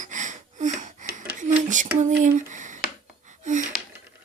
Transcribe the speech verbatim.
Hemen çıkmalıyım.